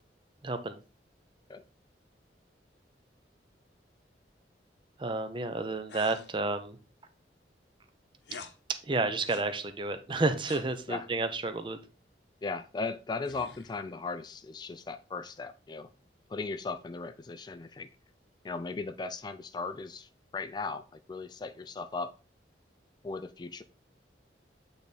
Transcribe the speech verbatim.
happen. Right. Um, yeah. Other than that, um, Yeah. yeah, I just got to actually do it. that's that's the Yeah. thing I've struggled with. Yeah, that that is oftentimes the hardest. It's just that first step, you know, putting yourself in the right position. I think, you know, maybe the best time to start is right now. Like really set yourself up for the future.